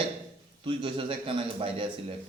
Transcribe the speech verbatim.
তুই কইছস এক কানাকে বাইরে আছিল একটা